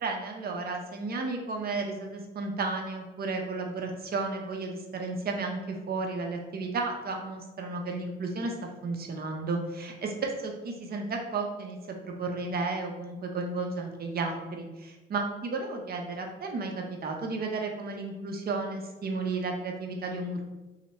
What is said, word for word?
Bene, allora, segnali come risate spontanee oppure collaborazione, voglia di stare insieme anche fuori dalle attività, già mostrano che l'inclusione sta funzionando e spesso chi si sente accolto inizia a proporre idee o comunque coinvolge anche gli altri. Ma ti volevo chiedere, a te è mai capitato di vedere come l'inclusione stimoli la creatività di un gruppo?